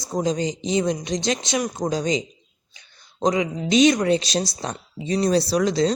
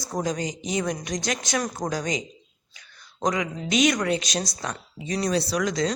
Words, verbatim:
கூடவே even rejection கூடவே ஒரு டீரெக்ஷன்ஸ் தான். யூனிவர்ஸ் சொல்லுது,